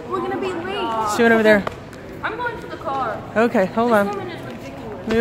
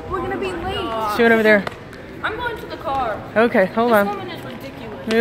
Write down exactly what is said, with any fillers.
We're gonna be late. See you over there. I'm going to the car. Okay, hold on.